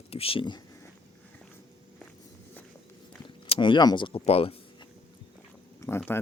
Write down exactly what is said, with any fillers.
Батьківщині. О, яму закопали. Пам'ятаєте?